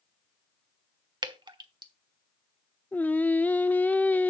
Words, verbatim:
Mm.